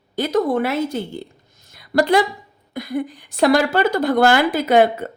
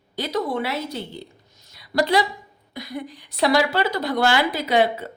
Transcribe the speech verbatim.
ये तो होना ही चाहिए। मतलब समर्पण तो भगवान पे कर